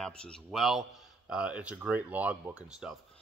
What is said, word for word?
apps as well. Uh, it's a great logbook and stuff.